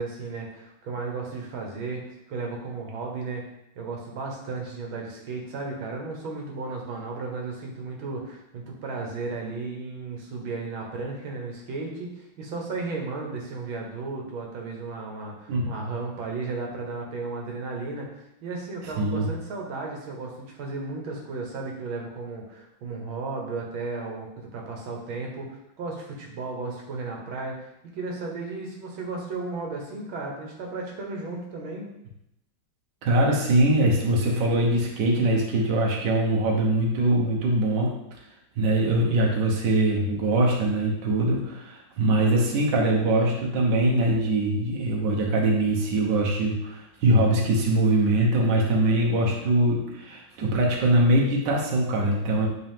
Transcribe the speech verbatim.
assim, né? O que eu mais gosto de fazer, que eu levo como hobby, né? Eu gosto bastante de andar de skate, sabe, cara? Eu não sou muito bom nas manobras, mas eu sinto muito, muito prazer ali em subir ali na prancha, né, no skate, e só sair remando, descer um viaduto, ou talvez uma, uma, uma Uhum. rampa ali, já dá pra dar, pegar uma adrenalina. E assim, eu tava com bastante Sim. saudade, assim, eu gosto de fazer muitas coisas, sabe, que eu levo como, como um hobby, ou até alguma coisa pra passar o tempo. Gosto de futebol, gosto de correr na praia, e queria saber que se você gosta de algum hobby assim, cara, pra gente estar praticando junto também. Cara, sim, aí se você falou aí de skate, né? Skate eu acho que é um hobby muito, muito bom, né? Eu- já que você gosta, né, e tudo. Mas assim, cara, eu gosto também, né, de, eu gosto de academia em si, eu gosto de hobbies que se movimentam, mas também gosto, tô praticando a meditação, cara. Então